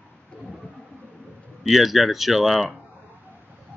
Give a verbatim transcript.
You guys got to chill out.